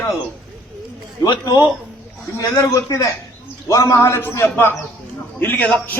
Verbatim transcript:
ಇವತ್ತು ನಿಮ್ಗೆಲ್ಲರಿಗೂ ಗೊತ್ತಿದೆ ವರಮಹಾಲಕ್ಷ್ಮಿ ಹಬ್ಬ. ಇಲ್ಲಿಗೆ ಲಕ್ಷ